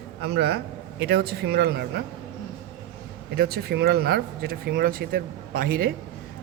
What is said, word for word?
আমরা এটা হচ্ছে ফিমোরাল নার্ভ না, এটা হচ্ছে ফিমোরাল নার্ভ, যেটা ফিমোরাল শীথের বাহিরে